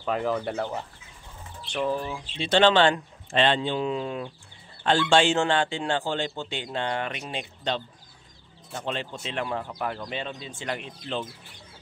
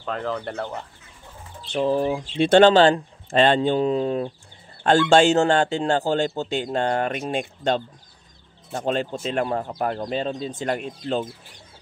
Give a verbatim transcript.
Pagaw dalawa. So, dito naman, ayan yung albino natin na kulay puti na ringneck dove. Na kulay puti lang mga kapagaw. Meron din silang itlog.